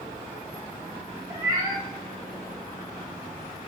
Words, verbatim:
(no speech)